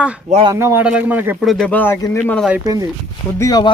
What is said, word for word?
వాడు అన్న మాటలకు మనకి ఎప్పుడు దెబ్బ తాకింది, మనది అయిపోయింది కొద్దిగా.